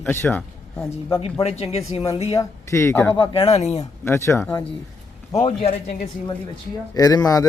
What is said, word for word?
ਅੱਛਾ ਹਾਂਜੀ ਬਾਕੀ ਬੜੇ ਚੰਗੇ ਸੀਮਨ ਦੀ ਆ ਠੀਕ ਆ ਆਪਾਂ ਕਹਿਣਾ ਨਹੀਂ ਆ ਅੱਛਾ ਹਾਂਜੀ ਬਹੁਤ ਜ਼ਿਆਦਾ ਚੰਗੇ ਸੀਮਨ ਦੀ ਵੱਛੀ ਆ ਇਹਦੇ ਮਾਂ